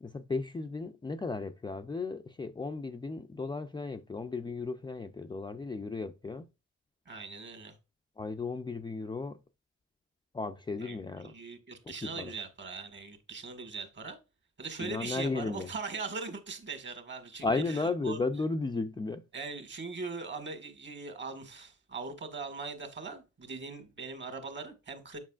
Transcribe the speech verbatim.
Mesela beş yüz bin ne kadar yapıyor abi? Şey on bir bin dolar falan yapıyor. on bir bin euro falan yapıyor. Dolar değil de euro yapıyor. Aynen öyle. Ayda on bir bin euro. Abi şey değil mi ya? Y- Yurt Çok iyi dışına da para. güzel para yani yurt dışına da güzel para. Ya da şöyle bir Dünyanın her şey yaparım o yerinde. parayı alırım yurt dışında yaşarım abi çünkü Aynen abi. o Ben de onu diyecektim ya. yani çünkü Amer- e, Al- Avrupa'da Almanya'da falan bu dediğim benim arabaları hem kredi